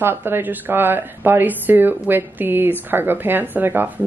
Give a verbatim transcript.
top that I just got, bodysuit with these cargo pants that I got from